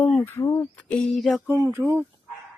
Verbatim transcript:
রূপ এইরকম রূপ